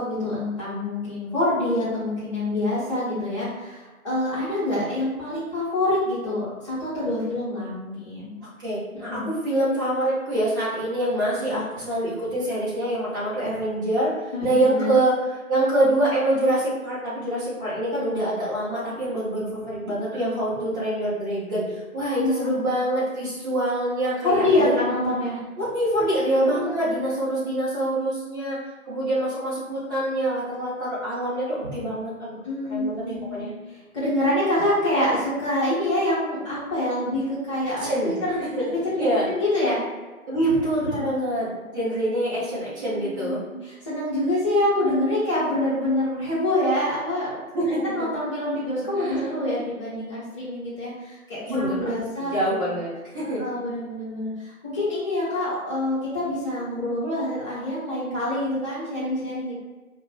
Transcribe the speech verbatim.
Gitu, entah mungkin four D atau mungkin yang biasa gitu ya, eee, ada nggak yang paling favorit gitu? satu atau dua film lah mungkin. Oke, nah Mhm. aku film favoritku ya saat ini yang masih aku selalu ikutin series-nya yang pertama tuh Avenger, nah yang Avenger. ke yang kedua emang Jurassic Park, tapi Jurassic Park ini kan udah agak lama, tapi yang buat-buat favorit banget tuh yang How to Train Your Dragon. Wah itu seru Oh. banget visualnya four D kayak ya ada Kak nontonnya? four D four D real banget, dinosaurus-dinosaurusnya, kemudian masuk-masuk hutannya, latar-latar alamnya tuh oke banget, aduh keren banget deh Mmm, pokoknya. kedengarannya Kakak kayak suka ini ya yang apa ya, lebih ke kayak Action, adventure iya. adventure-adventure gitu ya? Iya betul betul banget, genrenya yang action-action gitu. Mmm, seneng juga sih aku dengernya kayak bener-bener heboh ya, apa, ternyata nonton film di bioskop lebih seru ya dibandingkan streaming gitu ya, kayak Iya kurang bener banget berasa sih, jauh gitu. banget. Heeh, bener bener bener. Mungkin ini ya Kak, eee, kita bisa ngobrol-ngobrol lah ya lain kali gitu kan, sharing-sharing git